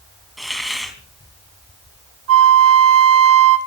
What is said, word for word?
(no speech)